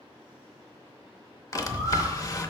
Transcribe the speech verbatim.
(no speech)